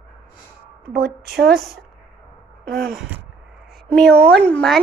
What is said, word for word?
بہٕ چھُس میون من